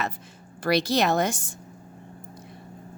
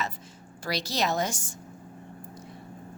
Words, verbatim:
have brachialis,